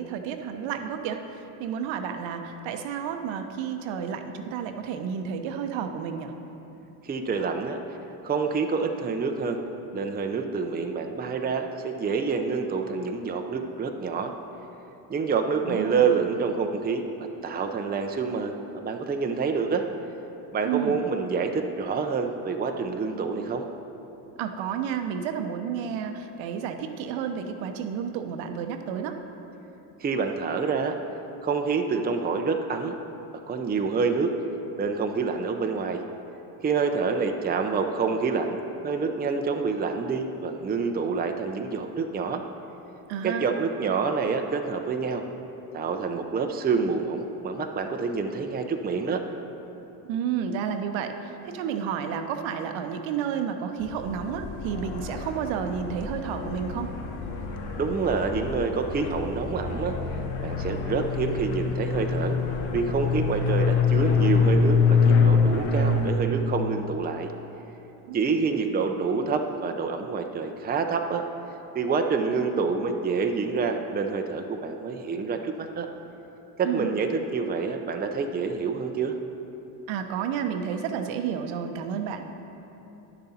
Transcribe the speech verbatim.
Thời tiết lạnh quá kìa. Mình muốn hỏi bạn là tại sao mà khi trời lạnh chúng ta lại có thể nhìn thấy cái hơi thở của mình nhỉ? Khi trời lạnh á, không khí có ít hơi nước hơn, nên hơi nước từ miệng bạn bay ra sẽ dễ dàng ngưng tụ thành những giọt nước rất nhỏ. Những giọt nước này lơ Ồ, lửng trong không khí và tạo thành làn sương mờ mà bạn có thể nhìn thấy được á. Bạn có muốn ừm. mình giải thích rõ hơn về quá trình ngưng tụ này không? À, có nha, mình rất là muốn nghe cái giải thích kỹ hơn về cái quá trình ngưng tụ mà bạn vừa nhắc tới đó. Khi bạn thở ra, á, không khí từ trong phổi rất ấm và có nhiều hơi nước, nên không khí lạnh ở bên ngoài. Khi hơi thở này chạm vào không khí lạnh, hơi nước nhanh chóng bị lạnh đi và ngưng tụ lại thành những giọt nước nhỏ. À Các giọt ha. nước nhỏ này á, kết hợp với nhau, tạo thành một lớp sương mù mỏng mà mắt bạn có thể nhìn thấy ngay trước miệng đó. Ừm, ra là như vậy. Thế cho mình hỏi là có phải là ở những cái nơi mà có khí hậu nóng á, thì mình sẽ không bao giờ nhìn thấy hơi thở của mình không? Đúng là ở những nơi có khí hậu nóng ẩm á, bạn sẽ rất hiếm khi nhìn thấy hơi thở, vì không khí ngoài trời đã chứa nhiều hơi nước và nhiệt độ đủ cao để hơi nước không ngưng tụ lại. Chỉ khi nhiệt độ đủ thấp và độ ẩm ngoài trời khá thấp á, thì quá trình ngưng tụ mới dễ diễn ra, nên hơi thở của bạn mới hiện ra trước mắt đó. Cách mình giải Ừm. thích như vậy á, bạn đã thấy dễ hiểu hơn chưa? À có nha, mình thấy rất là dễ hiểu rồi. Cảm ơn bạn.